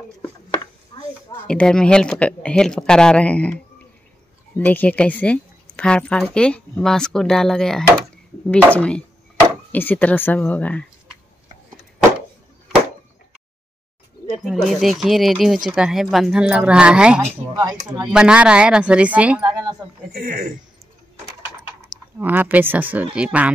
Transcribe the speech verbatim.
इधर में help help करा रहे हैं। देखिए कैसे फाड़ फाड़ के बांस को डाला गया है बीच में। इसी तरह सब होगा। और ये देखिए रेडी हो चुका है, बंधन लग रहा है, बना रहा है रसरी से। वहाँ पे ससुर जी बांध